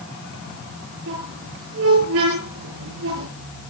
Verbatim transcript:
(no speech)